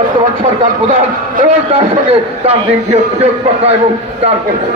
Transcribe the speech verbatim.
বর্তমান সরকার প্রধান এবং তার সঙ্গে তার নিয়োগকর্তা এবং তার